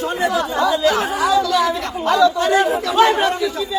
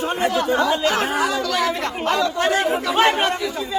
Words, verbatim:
ধন্যবাদ।